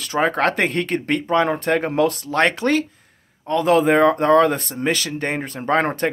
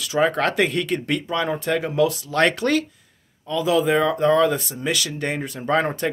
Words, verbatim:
striker. I think he could beat Brian Ortega most likely, although there are, there are the submission dangers, and Brian Ortega